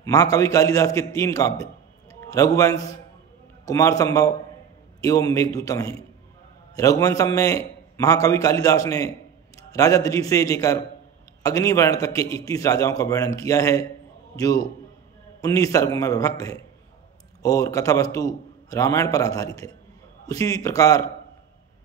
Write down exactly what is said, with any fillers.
महाकवि कालिदास के तीन काव्य रघुवंश, कुमार संभव एवं मेघदूतम हैं। रघुवंशम में महाकवि कालिदास ने राजा दिलीप से लेकर अग्निवर्ण तक के इकतीस राजाओं का वर्णन किया है, जो उन्नीस सर्गों में विभक्त है और कथा वस्तु रामायण पर आधारित है। उसी प्रकार